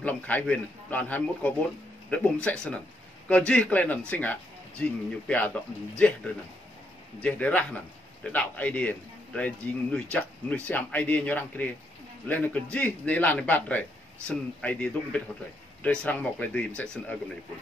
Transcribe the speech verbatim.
Lâm Khải Huyền đoàn hai mươi mốt có bốn để bùng sẽ sân có gì cái lần sinh ạ dình nhiều bè đó dễ rồi nè dễ để ra nè để đạo idea để dình nuôi chắc nuôi xem idea như răng kia lên cái gì để làm để bắt rồi xin idea đúng biết hết rồi để sang một lại tìm sẽ xin ở cái này